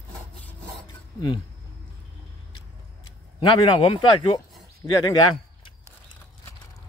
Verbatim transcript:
อืมน้าพี่น้องผมต้อยจุเรียดแดงๆ